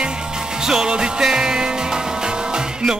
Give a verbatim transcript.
solo di te. No.